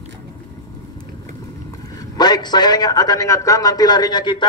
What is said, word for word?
Baik, saya akan ingatkan nanti larinya kita